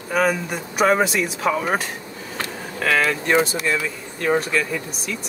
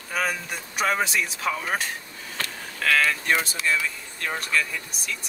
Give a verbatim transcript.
and the driver's seat is powered, and you also get you also get heated seats.